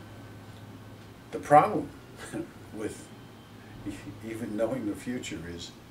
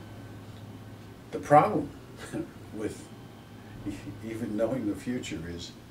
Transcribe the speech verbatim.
The problem with even knowing the future is